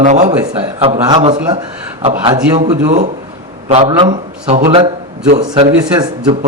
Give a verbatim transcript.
नवाब ऐसा है। अब रहा मसला, अब हाजियों को जो प्रॉब्लम, सहूलत, जो सर्विसेज जो